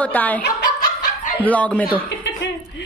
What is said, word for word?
होता है व्लॉग में तो।